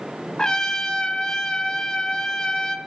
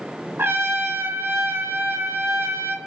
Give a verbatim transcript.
(no speech)